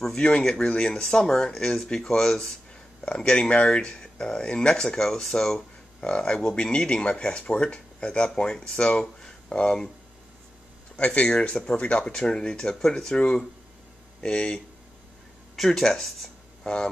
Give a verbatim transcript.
reviewing it really in the summer is because I'm getting married uh, in Mexico, so uh, I will be needing my passport at that point. So um, I figured it's the perfect opportunity to put it through a true test. Um,